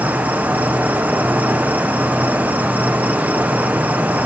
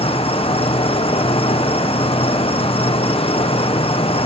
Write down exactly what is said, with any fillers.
(no speech)